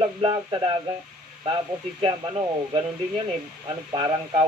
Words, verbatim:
vlog sa dagat. Tapos si Champ, ano, ganun din yan eh. Ano, parang